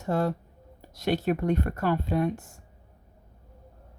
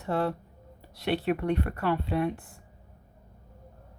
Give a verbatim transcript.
to shake your belief or confidence.